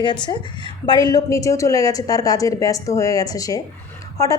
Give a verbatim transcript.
গেছে, বাড়ির লোক নিচেও চলে গেছে, তার কাজের ব্যস্ত হয়ে গেছে সে। হঠাৎ